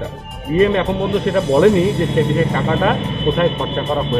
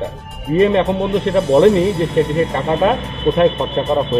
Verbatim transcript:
EM এখন পর্যন্ত সেটা বলেনি যে সেদিনের টাকাটা কোথায় খরচা করা হয়েছে।